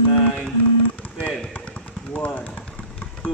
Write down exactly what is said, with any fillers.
nine, ten, one.